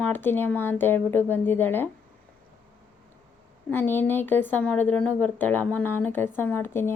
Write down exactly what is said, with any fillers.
ಮಾಡ್ತೀನಿ ಅಮ್ಮ ಅಂತ ಹೇಳ್ಬಿಟ್ಟು ಬಂದಿದ್ದಾಳೆ. ನಾನು ಏನೇ ಕೆಲಸ ಮಾಡಿದ್ರೂ ಬರ್ತಾಳೆ, ಅಮ್ಮ ನಾನು ಕೆಲಸ ಮಾಡ್ತೀನಿ